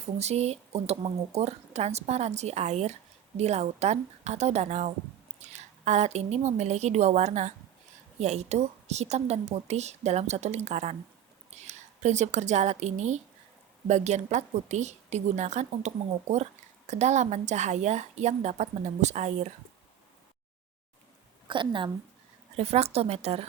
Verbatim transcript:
Fungsi untuk mengukur transparansi air di lautan atau danau. Alat ini memiliki dua warna, yaitu hitam dan putih dalam satu lingkaran. Prinsip kerja alat ini, bagian plat putih digunakan untuk mengukur kedalaman cahaya yang dapat menembus air. Keenam, refraktometer